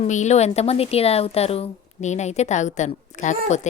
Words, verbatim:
మీలో ఎంతమంది టీ తాగుతారు? నేనైతే తాగుతాను. కాకపోతే